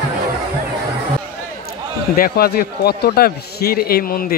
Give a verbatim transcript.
দেখো আজকে কতটা ভিড় এই মন্দির।